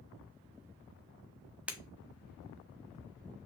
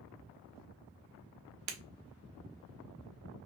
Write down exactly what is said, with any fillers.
(no speech)